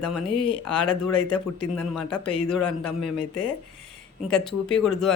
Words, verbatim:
దామని ఆడదూడ అయితే పుట్టిందనమాట, పెయ్యి దూడ అంటాం మేమైతే. ఇంకా చూపించకూడదు